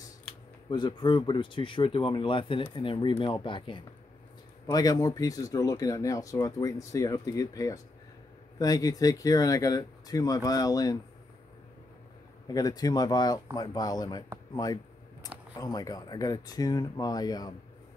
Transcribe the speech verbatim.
was approved, but it was too short. They want me to lengthen it and then remail it back in. But I got more pieces they're looking at now, so I have to wait and see. I hope to get past. Thank you. Take care. And I got to tune my violin. I got to tune my viol, my violin, my my. Oh my God! I got to tune my um,